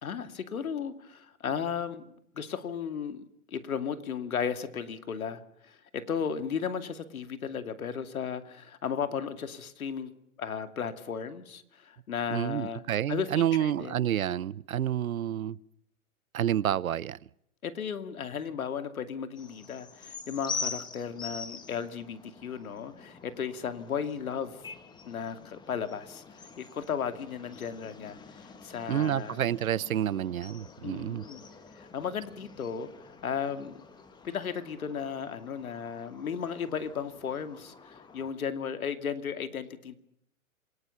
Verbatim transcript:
Ah, siguro, um, gusto kong i-promote yung gaya sa pelikula. Ito, hindi naman siya sa T V talaga pero sa ah, mapapanood siya sa streaming, ah, platforms na Hmm, okey. nafe-feature Anong ano din. 'yan, anong halimbawa 'yan? Ito yung, ah, halimbawa na puwedeng maging bida, yung mga karakter ng L G B T Q 'no. Ito isang boy love na ka palabas, eh, kung tawagin 'yan ng genre niya sa Hmm, napaka-interesting naman niyan, mm. mm. Ang maganda dito, um, pinakita dito na ano, na may mga iba-ibang forms yung genwar ay gender identity